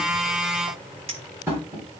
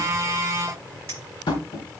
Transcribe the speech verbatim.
(no speech)